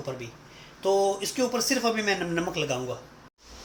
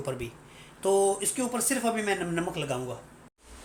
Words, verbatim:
ऊपर भी, तो इसके ऊपर सिर्फ अभी मैं नमक लगाऊंगा।